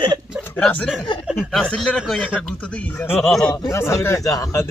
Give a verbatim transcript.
রাসেল রাসেলের কই একটা গুতো দিই রাসেল যা